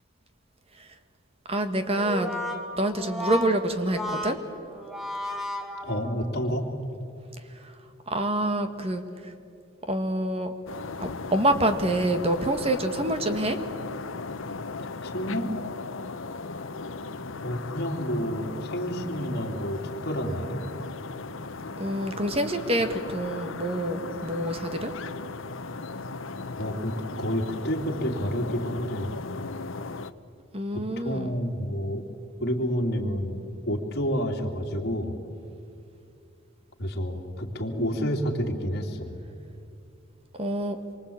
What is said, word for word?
아, 내가 너한테 좀 물어보려고 전화했거든? 어, 어떤 거? 아, 그, 어, 엄마 아빠한테 너 평소에 좀 선물 좀 해? 선물? 어, 그냥 뭐 생신이나 뭐 특별한 날에? 음, 그럼 생신 때 보통 뭐, 뭐 사드려? 어, 그- 거의 그때그때 다르긴 한데 보통 음, 뭐 우리 부모님은 옷 좋아하셔가지고 그래서 보통 옷을 사드리긴 했어. 어,